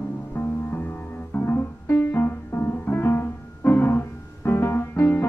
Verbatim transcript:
(no speech)